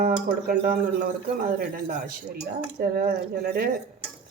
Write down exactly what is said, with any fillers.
കൊടുക്കണ്ടെന്നുള്ളവർക്കും അതിലിടേണ്ട ആവശ്യമില്ല. ചില ചിലർ